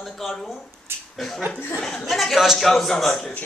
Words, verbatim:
Կարում։ Կաշկարում գմակ է։